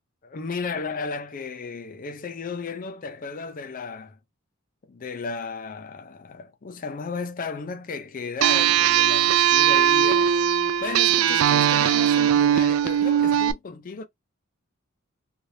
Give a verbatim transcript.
Mira, la- a la que he seguido viendo, ¿te acuerdas de la, de la, ¿cómo se llamaba esta? Una que, que era el del atractivo ahí. eh. Bueno, es que tú estuviste nada más en primaria, pero creo que estuvo contigo.